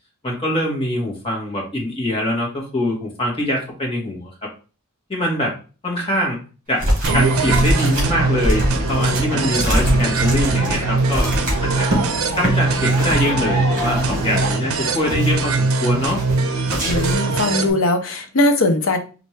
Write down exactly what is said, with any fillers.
มันก็เริ่มมีหูฟังแบบ In-ear แล้วเนาะ ก็คือหูฟังที่ยัดเข้าไปในหูอะครับ ที่มันแบบค่อนข้างจะกันเสียงได้ดีมาก ๆ เลย ตอนที่มันมี Noise Cancelling อย่างเงี้ยครับ ก็มันจะกำจัดเสียงได้เยอะเลย ผมว่า สอง อย่างนี้น่าจะช่วยได้เยอะพอสมควรเนาะ อืม ฟังดูแล้วน่าสนใจ